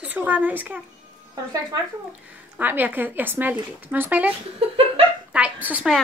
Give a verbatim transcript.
Sukkeret i skær. Har du slet ikke smagt sukker? Nej, men jeg, kan, jeg smager lige lidt. Må jeg smage lidt? Nej, så smager jeg